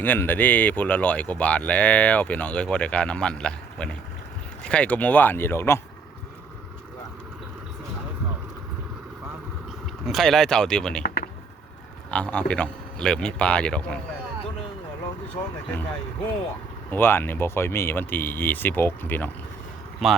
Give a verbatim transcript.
เงินแต่ที่พูละร้อยกว่าบาทแล้วพี่น้องเอ้ยพอได้ค่าน้ำมันละวันนี้ใครก็มาว่านอยู่หรอกเนาะใครไล่เท่าตีวันนี้เอาเอาพี่น้องเริ่มมีปลาอยู่ดอกมันว่านนี่บ่ค่อยมีวันที่ยี่สิบหกพี่น้องมา